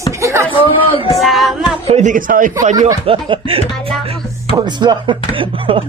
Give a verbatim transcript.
Salamat. Hindi ka sa akin panyo. Alam. Pogs lang.